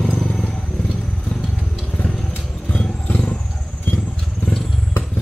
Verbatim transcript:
(no speech)